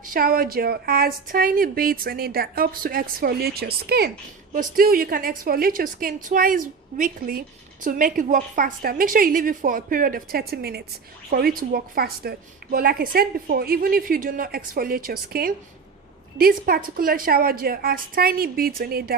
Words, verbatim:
shower gel has tiny bits in it that helps to exfoliate your skin, but still you can exfoliate your skin twice weekly to make it work faster. Make sure you leave it for a period of thirty minutes for it to work faster. But like I said before, even if you do not exfoliate your skin, this particular shower gel has tiny bits in it that